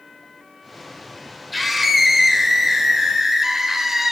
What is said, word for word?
(no speech)